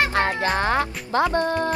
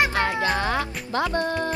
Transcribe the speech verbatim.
Dadah, bye-bye.